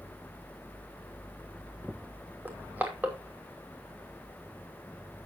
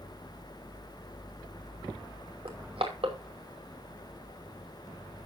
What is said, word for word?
(no speech)